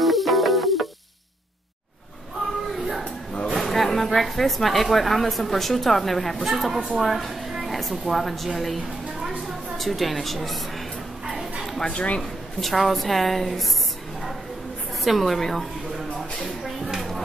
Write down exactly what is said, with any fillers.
Got my breakfast, my egg white omelet, some prosciutto. I've never had prosciutto before. I had some guava jelly, two danishes. My drink, and Charles has similar meal.